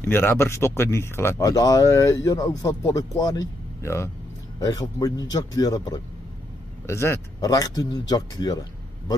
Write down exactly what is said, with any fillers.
En die rubberstokke nie glad nie. Maar daar een ou van Polokwane, ja. Hy gaan my ninja klere bring. Is dit? Regte ninja klere.